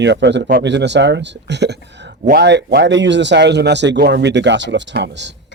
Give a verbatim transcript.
You're a person of the pop using the sirens? why why are they using the sirens when I say go and read the Gospel of Thomas?